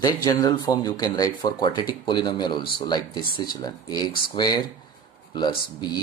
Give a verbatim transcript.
That general form you can write for quadratic polynomial also, like this Sicilian: ax square plus b